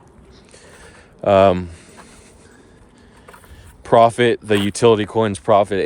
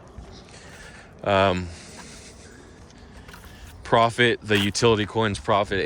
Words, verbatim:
Um, profit, the utility coins profit